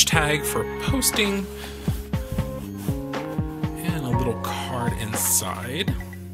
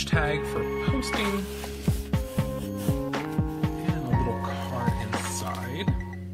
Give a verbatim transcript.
tag for posting, and a little card inside.